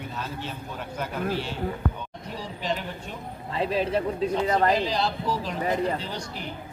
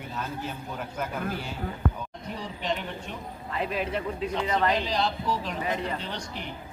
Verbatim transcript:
संविधान की हमको रक्षा करनी है। और प्यारे बच्चों, भाई बैठ जा, कुछ दिख नहीं रहा भाई। आपको गणतंत्र दिवस की